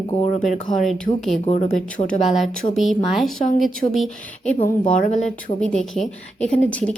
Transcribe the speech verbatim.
গৌরবের ঘরে ঢুকে গৌরবের ছোটবেলার ছবি, মায়ের সঙ্গে ছবি এবং বড়বেলার ছবি দেখে এখানে ঝিলিক